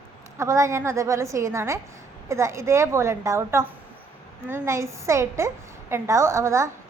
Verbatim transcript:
അപ്പോൾ അതാ ഞാൻ അതേപോലെ ചെയ്യുന്നതാണ്. ഇതാ ഇതേപോലെ ഉണ്ടാവും കേട്ടോ, നല്ല നൈസായിട്ട് ഉണ്ടാവും. അപ്പോൾ അതാ